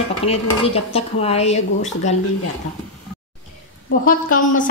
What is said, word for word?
पकने दूंगी जब तक हमारा ये गोश्त गल नहीं जाता। बहुत कम